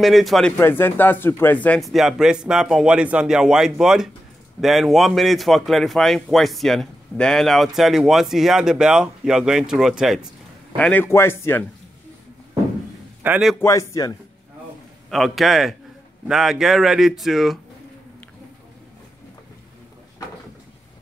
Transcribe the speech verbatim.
Minutes for the presenters to present their brace map on what is on their whiteboard. Then one minute for clarifying question. Then I'll tell you, once you hear the bell, you're going to rotate. Any question? Any question? No. Okay. Now get ready to